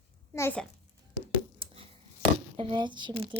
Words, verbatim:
Neyse. Evet, şimdi